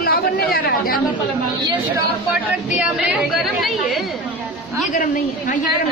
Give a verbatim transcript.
लावण्य जा रहा है। ये स्टॉक पॉट रख दिया हमने। गरम नहीं है, ये गरम नहीं है। हाँ ये गरम